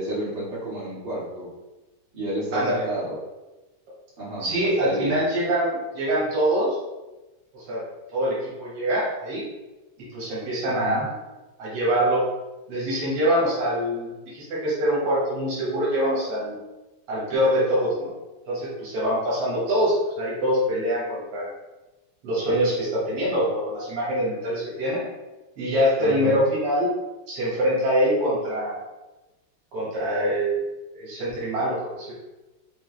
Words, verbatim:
se lo encuentra como en un cuarto y él está Ándale. sentado. Ajá, Sí, hasta al final ahí. llegan, llegan todos, o sea, todo el equipo llega ahí y pues empiezan a, a llevarlo. Les dicen, llévanos al, dijiste que este era un cuarto muy seguro, llévanos al, al peor de todos, ¿no? Entonces pues se van pasando todos, pues ahí todos pelean contra los sueños que está teniendo, las imágenes mentales que tiene, y ya hasta el mero Ujú. final se enfrenta a él contra, contra el, el Sentry malo, por decirlo.